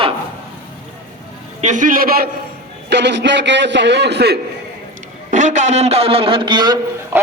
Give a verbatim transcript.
इसी labour commissioner के सहयोग से फिर कानून का उल्लंघन किए